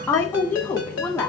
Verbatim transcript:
I only hope it will last.